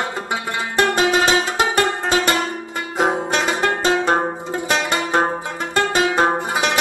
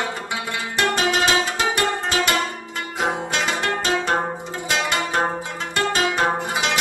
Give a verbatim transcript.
(no speech)